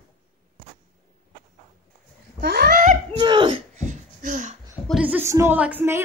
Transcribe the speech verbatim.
What is this Snorlax made